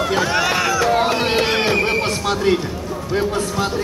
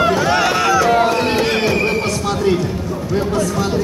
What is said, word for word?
Вы посмотрите, вы посмотрите.